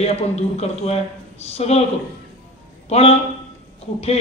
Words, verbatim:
हे आपण दूर करतोय, सगळं करू, पण कुठे